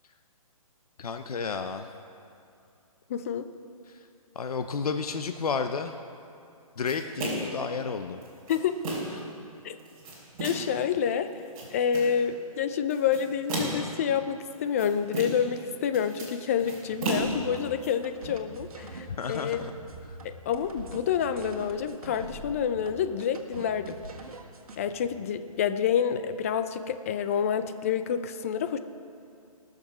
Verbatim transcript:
Kanka ya. Hı hı. Ay okulda bir çocuk vardı. Drake diye mutlu ayar oldum. Ya şöyle, eee, ya şimdi böyle deyince de şey yapmak istemiyorum, direğe dönmek istemiyorum çünkü Kendrick'ciyim. Hayatım boyunca da Kendrick'ci oldum. Eee, e, ama bu dönemden önce, bu tartışma döneminden önce Drake dinlerdim. Yani çünkü di- ya Drake'in birazcık e, romantik, lyrical kısımları